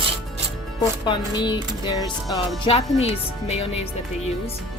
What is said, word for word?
For fun me, there's a Japanese mayonnaise that they use.